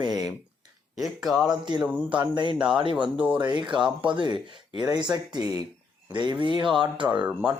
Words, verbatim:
எக்காலத்திலும் தன்னை நாடி வந்தோரை காப்பது இறைசக்தி. தெய்வீக ஆற்றல் மற்றும்